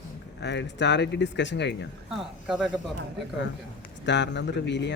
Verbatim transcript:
സ്റ്റാറായിട്ട് discussion കഴിഞ്ഞോ? സ്റ്റാറിനൊന്ന് reveal ചെയ്യാൻ